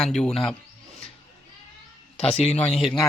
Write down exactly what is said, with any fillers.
งานอยู่นะครับถ้าซีรีส์น้อยยังเห็นงาน